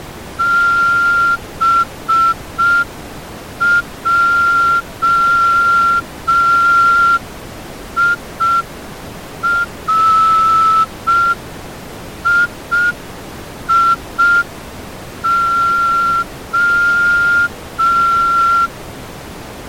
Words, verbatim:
(no speech)